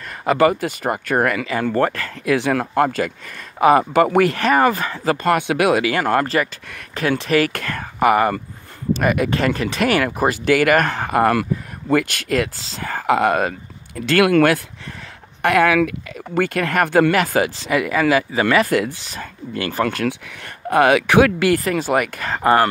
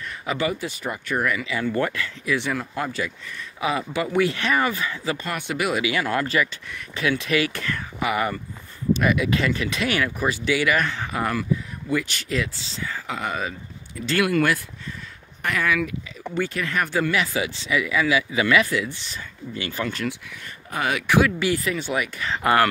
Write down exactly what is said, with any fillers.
about the structure and, and what is an object. Uh, but we have the possibility, an object can take, um, it can contain, of course, data um, which it's uh, dealing with, and we can have the methods, and the, the methods, being functions, uh, could be things like um,